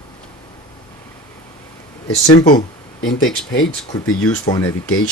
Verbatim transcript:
A simple index page could be used for navigation